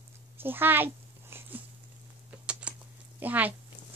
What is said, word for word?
Say hi. Say hi.